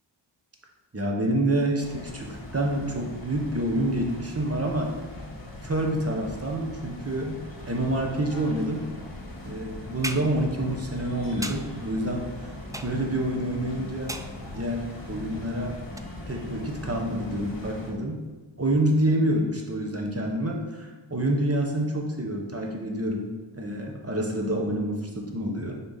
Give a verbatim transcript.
Ya benim de işte küçüklükten çok büyük bir oyun geçmişim var ama kör bir taraftan çünkü MMORPG oynadım. Ee, Bunu da on iki on üç sene oynadım. O yüzden böyle bir oyun oynayınca diğer oyunlara pek vakit kalmadı, dönüp bakmadım. Oyuncu diyemiyorum işte o yüzden kendime. Oyun dünyasını çok seviyorum, takip ediyorum. Ee, ara sıra da oynama fırsatım oluyor.